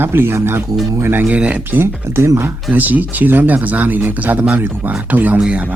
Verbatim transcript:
ပလီယာများကိုမဝင်နိုင်ခဲ့တဲ့အပြင်အသင်းမှာလက်ရှိခြေစွမ်းပြကစားနေတဲ့ကစားသမားတွေကိုပါထုတ်ရောင်းခဲ့ရပါ